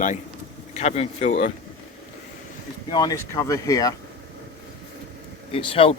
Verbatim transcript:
The cabin filter is behind this cover here. It's held